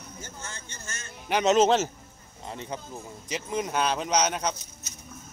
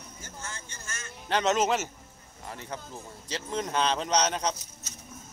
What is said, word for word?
นั่นมาลูกมันอ๋อนี่ครับลูกเจ็ดหมื่นห้าเพิ่นว่านะครับ